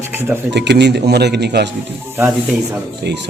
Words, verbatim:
ਤੇ ਕਿੰਨੀ ਉਮਰ ਹੈ, ਕਿੰਨੀ ਕਾਸ਼ ਦੀ? ਕਾਸ਼ ਦੀ तेईस साल। तेईस साल।